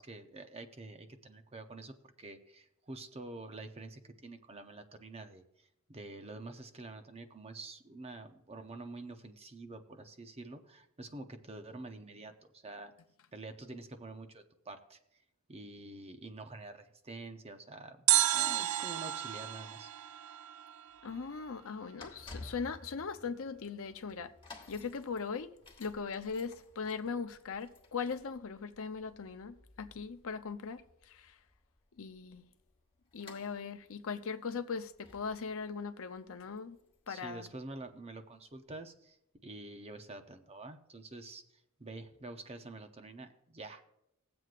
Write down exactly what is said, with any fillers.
Que eh, hay que, hay que tener cuidado con eso porque justo la diferencia que tiene con la melatonina de, de lo demás es que la melatonina como es una hormona muy inofensiva, por así decirlo, no es como que te duerma de inmediato, o sea, en realidad tú tienes que poner mucho de tu parte y, y no generar resistencia, o sea, eh, es como un auxiliar nada más. Ah, ah, bueno, su- suena, suena bastante útil. De hecho, mira, yo creo que por hoy lo que voy a hacer es ponerme a buscar cuál es la mejor oferta de melatonina aquí para comprar y, y voy a ver. Y cualquier cosa, pues te puedo hacer alguna pregunta, ¿no? Sí, Para... después me lo, me lo consultas y yo voy a estar atento, ¿va? Entonces, ve, ve a buscar esa melatonina ya.